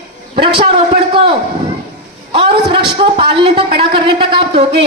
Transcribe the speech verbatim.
वृक्षारोपण को और उस वृक्ष को पालने तक, बड़ा करने तक आप दोगे।